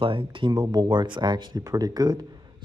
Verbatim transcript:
like T-Mobile works actually pretty good.